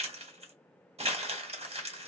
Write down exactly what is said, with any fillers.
(no speech)